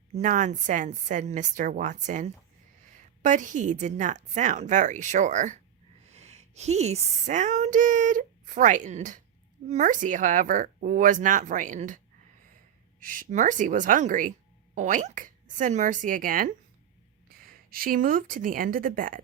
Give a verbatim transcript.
"Nonsense," said Mister Watson. But he did not sound very sure. He sounded frightened. Mercy, however, was not frightened. Mercy was hungry. "Oink," said Mercy again. She moved to the end of the bed